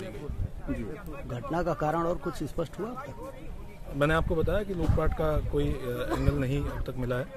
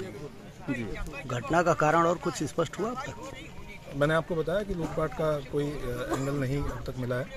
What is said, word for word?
घटना का कारण और कुछ स्पष्ट हुआ अब तक? मैंने आपको बताया कि लूटपाट का कोई एंगल नहीं अब तक मिला है।